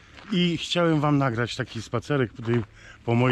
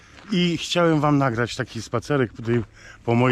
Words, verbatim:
I chciałem wam nagrać taki spacerek tutaj po mojej